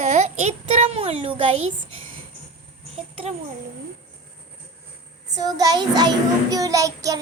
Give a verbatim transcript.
ഇത്രമേ ഉള്ളൂ ഗൈസ്, ഇത്രമേ ഉള്ളൂ. So guys, I hope you like